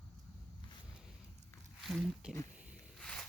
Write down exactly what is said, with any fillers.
มันกิน